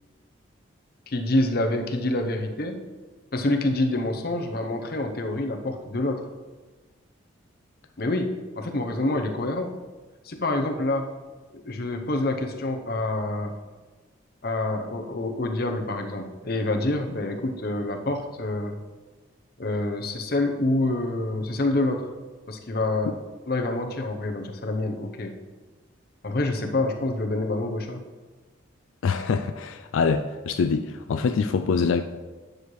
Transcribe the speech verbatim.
qui disent la, vé- qui dit la vérité, enfin, celui qui dit des mensonges va montrer en théorie la porte de l'autre. Mais oui, en fait, mon raisonnement, il est cohérent. Si par exemple, là, je pose la question à, à- au, au- au diable, par exemple, et il va dire, ben, écoute, euh, la porte, euh, euh, c'est celle où, euh, c'est celle de l'autre. Parce qu'il va, non, il va mentir, en vrai, il va dire, c'est la mienne, ok. En vrai, je sais pas, je pense que je vais donner ma langue au chat. Allez, je te dis. En fait, il faut poser la